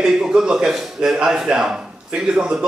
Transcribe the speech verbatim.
People, good look at uh, eyes down. Fingers on the